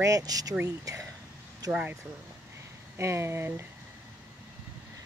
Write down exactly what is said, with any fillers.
Ranch Street drive-through, and